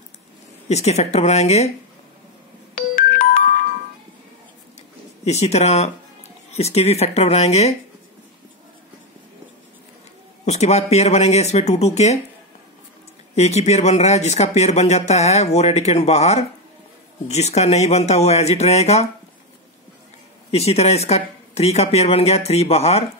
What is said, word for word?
इसके फैक्टर बनाएंगे। इसी तरह इसके भी फैक्टर बनाएंगे। उसके बाद पेयर बनेंगे इसमें टू टू के। एक ही पेयर बन रहा है, जिसका पेयर बन जाता है वो रेडिकेंड बाहर, जिसका नहीं बनता वो एज इट रहेगा। इसी तरह इसका थ्री का पेयर बन गया, थ्री बाहर।